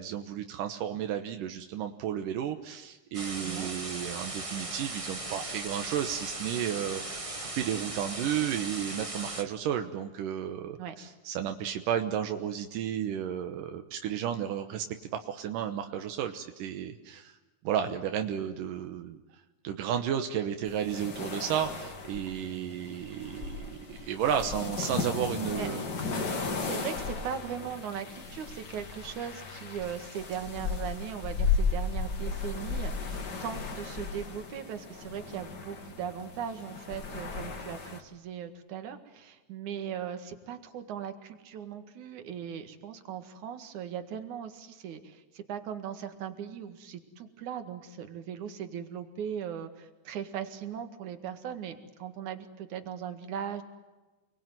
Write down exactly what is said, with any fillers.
ils ont voulu transformer la ville justement pour le vélo et en définitive, ils ont pas fait grand chose si ce n'est, heu, couper les routes en deux et mettre un marquage au sol donc heu, Ouais. ça n'empêchait pas une dangerosité, heu, puisque les gens ne re respectaient pas forcément un marquage au sol. C'était voilà, il y avait rien de de de grandiose qui avait été réalisé autour de ça et et voilà, sans sans avoir une, Mais c'est vrai que c'est pas vraiment dans la culture, c'est quelque chose qui, heu, ces dernières années, on va dire ces dernières décennies, tente de se développer parce que c'est vrai qu'il y a beaucoup d'avantages en fait, heu, comme tu as précisé, heu, tout à l'heure. Mais, heu, c'est pas trop dans la culture non plus et je pense qu'en France, heu, il y a tellement aussi c'est c'est pas comme dans certains pays où c'est tout plat donc ce le vélo s'est développé, heu, très facilement pour les personnes. Mais quand on habite peut-être dans un village